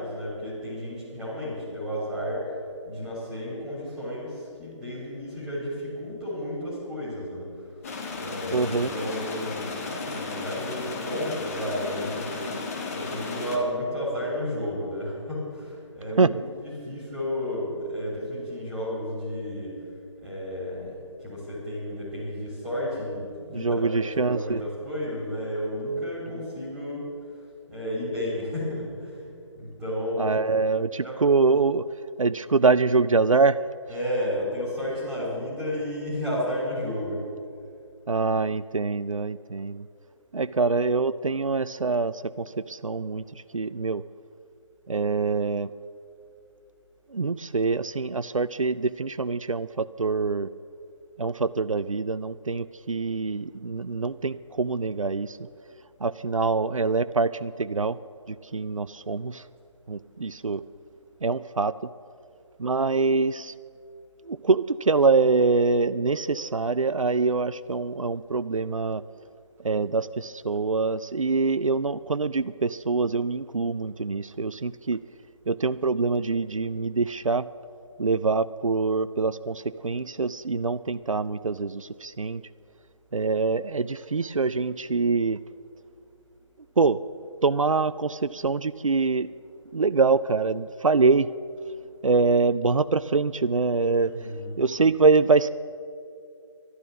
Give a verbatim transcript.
né? Porque tem gente que realmente tem o azar de nascer em condições que desde o início já dificultam muito as coisas, né? Uhum. Então, muito azar no jogo, né? É muito difícil, é, principalmente em jogos de, é, que você tem, depende de sorte, de jogo de chance, das coisas, né? Eu nunca consigo é, ir bem. Então, ah, é o típico é dificuldade em jogo de azar? É, eu tenho sorte na vida e azar no jogo. Ah, entendo, entendo. É, cara, eu tenho essa, essa concepção muito de que, meu, é, não sei, assim, a sorte definitivamente é um fator, é um fator da vida, não tenho que, não tem como negar isso. Afinal, ela é parte integral de quem nós somos, isso é um fato, mas o quanto que ela é necessária, aí eu acho que é um, é um problema é, das pessoas, e eu não, quando eu digo pessoas, eu me incluo muito nisso. Eu sinto que eu tenho um problema de, de me deixar levar por, pelas consequências e não tentar muitas vezes o suficiente. É, é difícil a gente, pô, tomar a concepção de que, legal, cara, falhei, é, bola pra frente, né? Eu sei que vai, vai